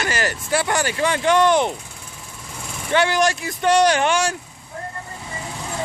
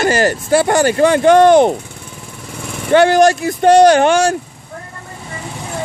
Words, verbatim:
it. Step on it. Come on, go. Grab it like you stole it, hon.